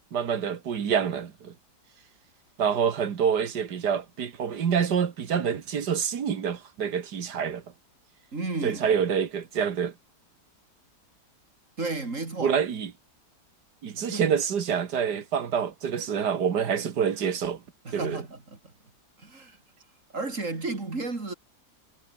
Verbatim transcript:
慢慢的不一样了，然后很多一些比较比我们应该说比较能接受新颖的那个题材了吧，嗯，所以才有那个这样的。对，没错。不然以以之前的思想再放到这个时候，我们还是不能接受，对不对？而且这部片子